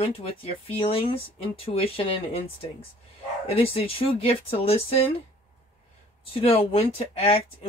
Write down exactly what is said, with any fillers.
with your feelings, intuition, and instincts. It is a true gift to listen, to know when to act, and